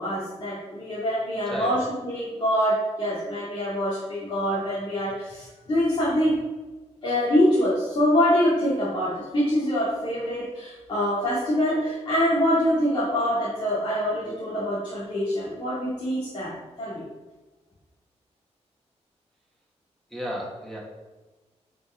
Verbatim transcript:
us that we when we are Right. worshiping God, yes, when we are worshiping God, when we are doing something uh, rituals. So, what do you think about this? Which is your favorite uh, festival, and what do you think about that? Uh, I already told about tradition. What we teach that? Tell me. Yeah, yeah.